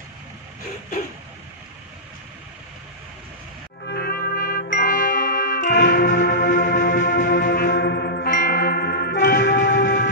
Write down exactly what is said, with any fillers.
(no speech)